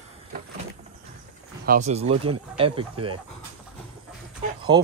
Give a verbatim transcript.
House is looking epic today. Hope